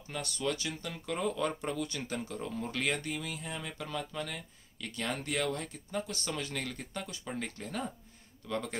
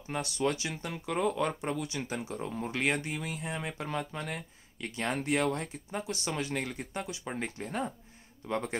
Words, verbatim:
अपना स्वचिंतन करो और प्रभु चिंतन करो। मुरलियां दी हुई हैं हमें, परमात्मा ने ये ज्ञान दिया हुआ है, कितना कुछ समझने के लिए, कितना कुछ पढ़ने के लिए ना। तो बाबा कहते